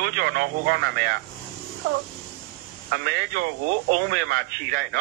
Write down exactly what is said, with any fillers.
多ကျော်နော်ဟိုကောင်းနာမည်ကဟုတ်အမဲကျော်ကိုအုံးမဲမှာခြိလိုက်နော်